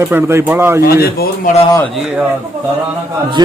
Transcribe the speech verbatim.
ਪਿੰਡ ਦਾ ਹੀ ਬੜਾ ਜੀ ਬਹੁਤ ਮਾੜਾ ਹਾਲ ਜੀ ਸਾਰਾ ਨਾ ਘਰ